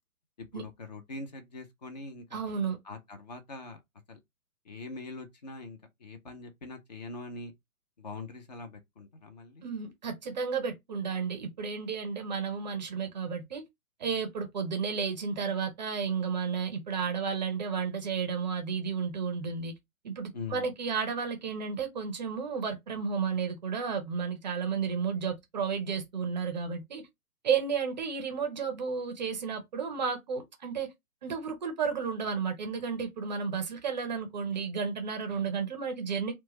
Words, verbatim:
ని ఇప్పుడొక routine set జేసుకొని, ఇంకా అవును. ఆ తర్వాత అసలు ఏ మెయిలొచ్చినా, ఇంకా ఏ పని జెప్పినా చెయ్యను అని బౌండరీస్ అలా బెట్టుకుంటారా మళ్ళీ? హ్మ్. ఖచ్చితంగా పెట్టుకుంటా అండి. ఇప్పుడేంటి అంటే మనము మనుషులమే కాబట్టి, ఏ ఇప్పుడు పొద్దున్నే లేచిన తర్వాత ఇంగ మన ఇప్పుడు ఆడవాళ్ళంటే వంట చేయడము అది ఇది ఉంటూ ఉంటుంది. ఇప్పుడు హ్మ్. మనకి ఆడవాళ్ళకేంటంటే కొంచెము వర్క్ ఫ్రమ్ హోమ్ అనేది కూడా మనకి చాలామంది రిమోట్ జాబ్స్ ప్రొవైడ్ చేస్తూ ఉన్నారు గాబట్టి, ఏంది అంటే ఈ రిమోట్ జాబు చేసినప్పుడు మాకు అంటే అంత ఉరుకులు పరుగులు ఉండవనమాట. ఎందుకంటే ఇప్పుడు మనం బస్సులకెళ్ళాలనుకోండి గంటన్నర, రెండు గంటలు మనకి జర్నీ